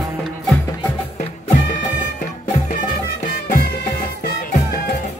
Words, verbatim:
(no speech)